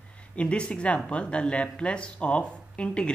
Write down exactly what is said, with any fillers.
In this example, the Laplace of integration